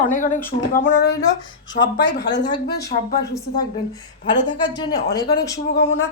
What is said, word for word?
অনেক অনেক শুভকামনা রইল। সবাই ভালো থাকবেন, সবাই সুস্থ থাকবেন। ভালো থাকার জন্য অনেক অনেক শুভকামনা।